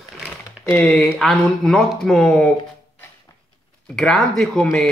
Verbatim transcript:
e hanno un, un ottimo grande come